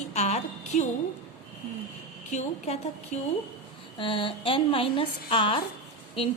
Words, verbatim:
are Q, Q क्या था, Q N minus are in